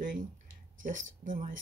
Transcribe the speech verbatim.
doing just the my